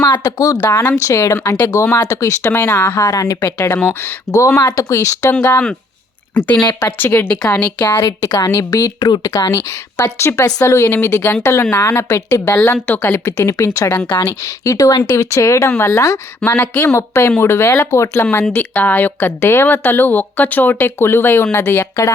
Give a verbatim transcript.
గోమాతకు దానం చేయడం అంటే గోమాతకు ఇష్టమైన ఆహారాన్ని పెట్టడము, గోమాతకు ఇష్టంగా తినే పచ్చిగడ్డి కానీ, క్యారెట్ కానీ, బీట్రూట్ కానీ, పచ్చి పెసలు ఎనిమిది గంటలు నానపెట్టి బెల్లంతో కలిపి తినిపించడం కానీ, ఇటువంటివి చేయడం వల్ల మనకి ముప్పై మూడు వేల కోట్ల మంది ఆ యొక్క దేవతలు ఒక్కచోటే కొలువై ఉన్నది ఎక్కడ